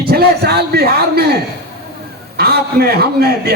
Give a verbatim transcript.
पिछले साल बिहार में आपने हमने